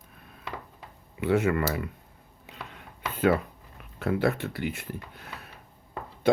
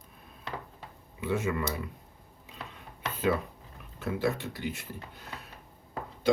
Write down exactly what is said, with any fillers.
Зажимаем. Все. Контакт отличный.